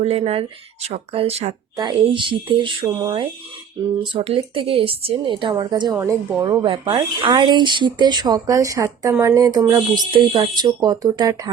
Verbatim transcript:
বলেন আর সকাল সাতটা এই শীতের সময় সল্টলেক থেকে এসছেন, এটা আমার কাছে অনেক বড় ব্যাপার। আর এই শীতে সকাল সাতটা মানে তোমরা বুঝতেই পারছো কতটা ঠান্ডা।